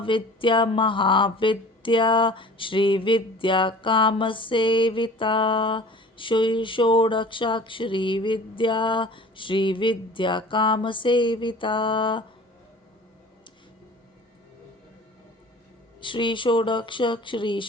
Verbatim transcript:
Vidya Mahavidya Srividya कामसेविता षोडशाक्षरी Vidya Srividya कामसेविता Shri षोडशाक्षरी